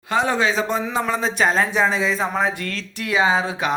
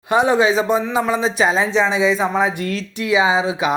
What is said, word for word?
Hello guys, അപ്പോൾ ഇന്ന് നമ്മളെന്താ ചലഞ്ചാണ് ഗൈസ്. നമ്മളെ ജി ടി ആർ